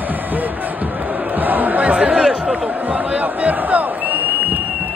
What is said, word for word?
Tyle, что тут.